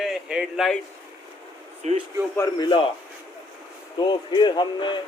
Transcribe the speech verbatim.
headlight switch के ऊपर मिला तो फिर हमने